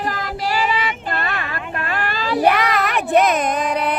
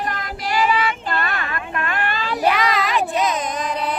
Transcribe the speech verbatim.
મેરા કાકા લ્યા જે રે